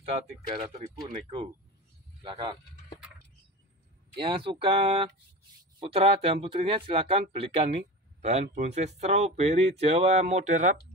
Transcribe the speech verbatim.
tiga ratus ribu nego. Silakan. Yang suka putra dan putrinya silakan belikan nih bahan bonsai strawberry Jawa Moderat